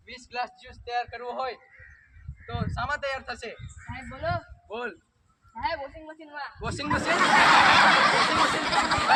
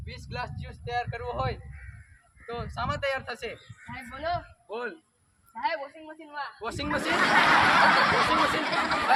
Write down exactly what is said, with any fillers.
વીસ glass juice તૈયાર કરવો હોય તો શામાં તૈયાર થશે? સાહેબ બોલો. બોલ સાહેબ, વોશિંગ મશીનમાં. Washing machine? Washing machine